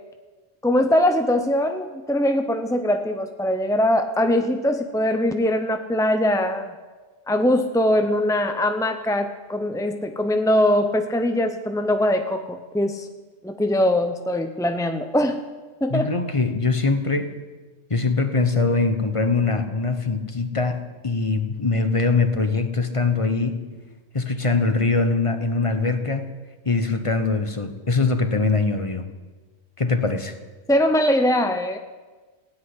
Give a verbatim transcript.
como está la situación, creo que hay que ponerse creativos para llegar a, a viejitos y poder vivir en una playa a gusto, en una hamaca, com, este, comiendo pescadillas y tomando agua de coco, que es lo que yo estoy planeando. Yo creo que yo siempre, yo siempre he pensado en comprarme una, una finquita y me veo, me proyecto estando ahí, escuchando el río en una, en una alberca y disfrutando del sol. Eso es lo que también añoro yo. ¿Qué te parece? Cero mala idea, ¿eh?